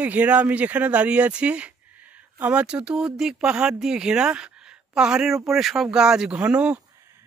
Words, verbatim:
ঘেরা আমি যেখানে দাঁড়িয়ে আছি, আমার চতুর্দিক পাহাড় দিয়ে ঘেরা। পাহাড়ের ওপরে সব গাছ, ঘন